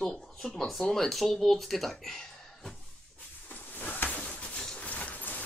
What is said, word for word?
と、ちょっとまだその前に帳簿をつけたい。